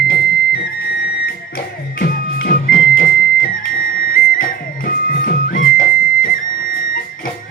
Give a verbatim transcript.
(no speech)